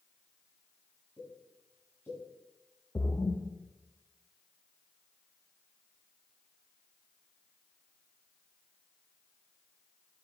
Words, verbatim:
(no speech)